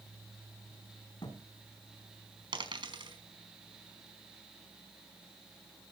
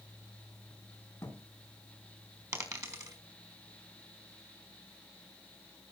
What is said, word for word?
(no speech)